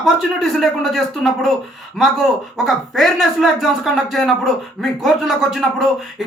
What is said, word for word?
opportunities లేకుండా చేస్తున్నప్పుడు, మాకు ఒక ఫెయిర్నెస్లో ఎగ్జామ్స్ కండక్ట్ చేయనప్పుడు, మేము కోర్టులకు వచ్చినప్పుడు